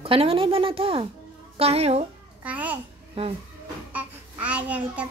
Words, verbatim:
खाना वाना बना था? कहाँ है हो? कहाँ है? हाँ। आज हम तो